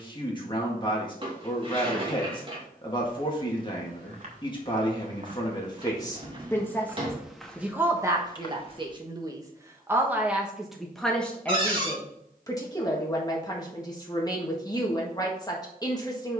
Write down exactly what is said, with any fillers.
huge round bodies, or rather heads, about four feet in diameter, each body having in front of it a face. Princesses, if you call that relaxation, Louise, all I ask is to be punished every day, particularly when my punishment is to remain with you and write such interesting